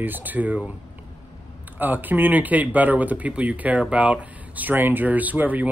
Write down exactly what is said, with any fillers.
to uh, communicate better with the people you care about, strangers, whoever you want.